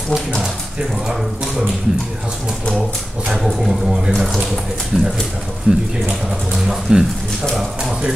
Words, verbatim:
大きなテーマがあるごとに、うん、橋本最高顧問とも連絡を取ってやってきたという経緯があったかと思います。うん、ただ、まあ